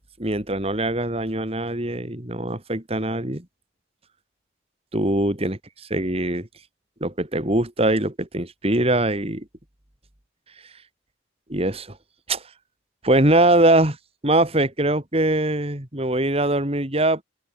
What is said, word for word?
mientras no le hagas daño a nadie y no afecta a nadie, tú tienes que seguir lo que te gusta y lo que te inspira y, y eso. Pues nada, Mafe, creo que me voy a ir a dormir ya